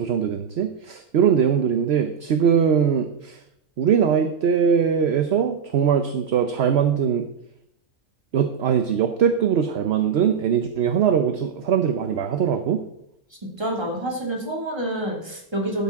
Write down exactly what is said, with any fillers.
정도 되는지 이런 내용들인데, 지금 우리 나이대에서 정말 진짜 잘 만든 여, 아니지 역대급으로 잘 만든 애니 중에 하나라고 사람들이 많이 말하더라고. 진짜 나도 사실은 소문은 여기저기